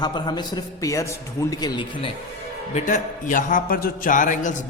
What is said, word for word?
यहाँ पर हमें सिर्फ पेयर्स ढूंढ के लिखने। बेटा यहाँ पर जो चार एंगल्स